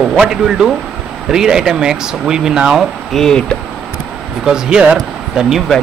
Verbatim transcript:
what it will do, read item x will be now eight, because here the new value